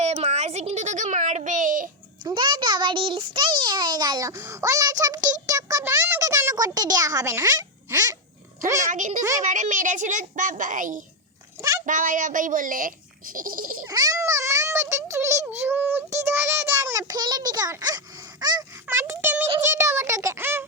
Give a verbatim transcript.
মা এসে কিন্তু তোকে মারবে। দাদা আবার রিলসটা ইয়ে হয়ে গেল, ওলা সব টিকটক করবে, আমাকে কেন করতে দেওয়া হবে না? হ্যাঁ মা কিন্তু সেবারে মেরেছিল বাবাই বাবাই বাবাই বলে। মাম্মা মাম্মা তো চুলি জুতি ধরে দেখ না, ফেলে দিকে মাটিতে মিশিয়ে দেবো তোকে।